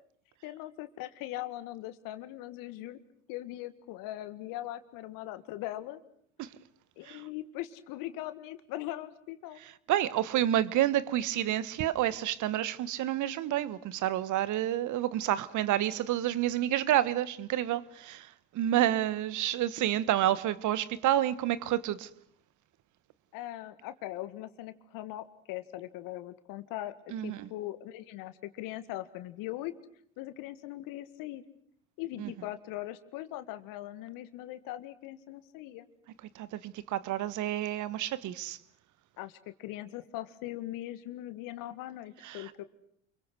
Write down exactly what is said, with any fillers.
Eu não sei se é real ou não das tâmaras, mas eu juro-te que havia co havia lá a comer uma data dela e depois descobri que ela tinha ido parar ao hospital. Bem, ou foi uma grande coincidência, ou essas tâmaras funcionam mesmo bem. Vou começar a usar, eh, vou começar a recomendar isso a todas as minhas amigas grávidas. Incrível. Mas, sim, então ela foi para o hospital e como é que correu tudo? Ah, ok, houve uma cena que correu mal, que é a história que agora eu vou-te contar. Uhum, Tipo, imagina, acho que a criança, ela foi no dia oito, mas a criança não queria sair. E vinte e uhum. quatro horas depois, lá estava ela na mesma deitada e a criança não saía. Ai, coitada, vinte e quatro horas é uma chatice. Acho que a criança só saiu mesmo no dia nove à noite, pelo que eu.